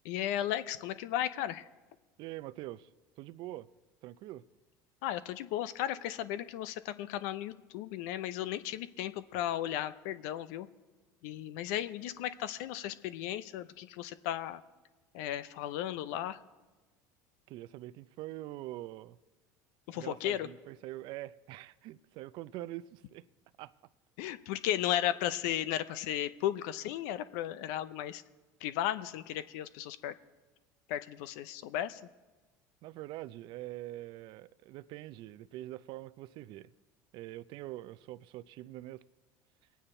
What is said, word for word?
E aí, Alex, como é que vai, cara? E aí, Matheus? Tô de boa, tranquilo? Ah, eu tô de boas. Cara, eu fiquei sabendo que você tá com um canal no YouTube, né? Mas eu nem tive tempo pra olhar, perdão, viu? E, mas aí, me diz como é que tá sendo a sua experiência, do que que você tá é, falando lá? Queria saber quem que foi o O fofoqueiro? engraçadinho que foi, saiu, é, que saiu contando isso pra você. Porque não era pra ser, não era para ser público assim? Era pra, era algo mais privado? Você não queria que as pessoas per- perto de você soubessem? Na verdade, é, depende, depende da forma que você vê. É, eu tenho, eu sou uma pessoa tímida, né?